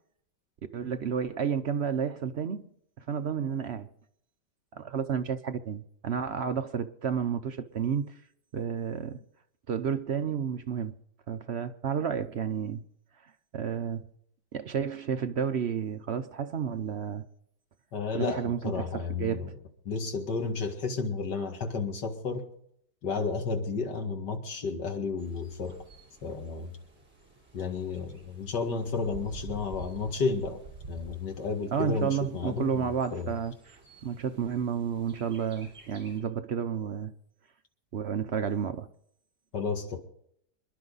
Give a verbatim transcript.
يقول لك اللي هو إيه، ايا كان بقى اللي هيحصل تاني، فانا ضامن ان انا قاعد. أنا خلاص انا مش عايز حاجه تاني، انا اقعد اخسر الثمان ماتشات التانيين في الدور التاني ومش مهم. ف- ف- فعلى رايك يعني، آه، يعني شايف شايف الدوري خلاص اتحسم، ولا آه ولا في حاجه لا ممكن تحصل بصراحة في يعني، الجايات؟ لسه الدوري مش هيتحسم غير لما الحكم يصفر بعد آخر دقيقة من ماتش الأهلي وفاركو. ف يعني إن شاء الله نتفرج على الماتش ده مع بعض، ماتشين بقى يعني، نتقابل اه ان كده شاء ونشوف الله نكون كله ميعادهم مع بعض، ونتفرج. فماتشات مهمه، وان شاء الله يعني نظبط كده و- ونتفرج عليهم مع بعض. خلاص طب.